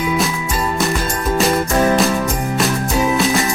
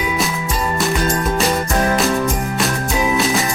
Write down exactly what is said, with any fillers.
(no speech)